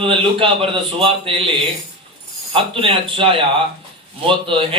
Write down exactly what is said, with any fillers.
ಲೂಕ ಬರೆದ ಸುವಾರ್ತೆಯಲ್ಲಿ ಹತ್ತನೇ ಅಧ್ಯಾಯ ಮೂವತ್ತು